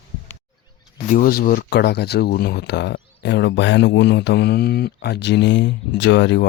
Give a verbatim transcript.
दिवसभर कडाक्याचं ऊन होता. एवढं भयानक ऊन होता म्हणून आजीने ज्वारी वा